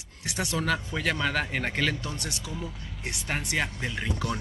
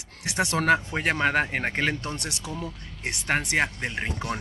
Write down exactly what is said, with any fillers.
Esta zona fue llamada en aquel entonces como Estancia del Rincón.